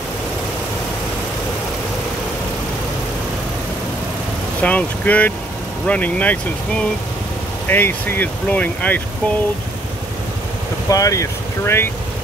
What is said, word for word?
Sounds good, running nice and smooth. A C is blowing ice cold. The body is straight.